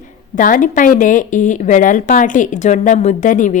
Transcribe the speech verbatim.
దానిపైనే ఈ వెడల్పాటి జొన్న ముద్దని